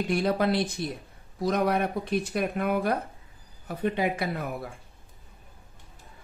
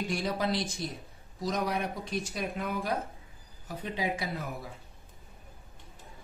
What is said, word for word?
ढीलापन नहीं चाहिए, पूरा वायर आपको खींच के रखना होगा और फिर टाइट करना होगा।